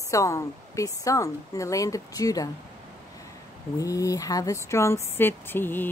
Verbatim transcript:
song be sung in the land of Judah. We have a strong city.